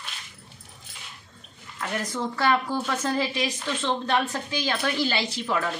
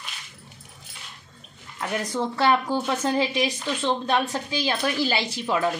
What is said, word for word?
अगर सौंफ का आपको पसंद है टेस्ट तो सौंफ डाल सकते हैं या तो इलायची पाउडर